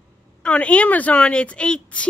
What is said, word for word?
on Amazon, it's eighteen